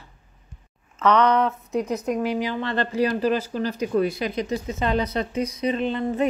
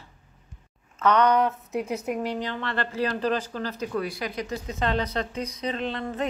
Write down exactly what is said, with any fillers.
Αυτή τη στιγμή μια ομάδα πλοίων του ρωσικού ναυτικού εισέρχεται στη θάλασσα της Ιρλανδίας.